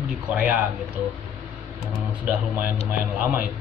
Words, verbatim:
di Korea gitu, yang sudah lumayan lumayan lama itu.